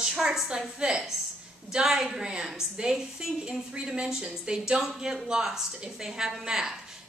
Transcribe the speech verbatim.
charts like this, diagrams, they think in three dimensions. They don't get lost if they have a map.